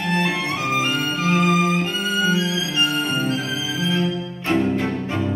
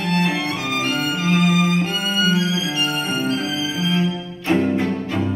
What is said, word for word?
(no speech)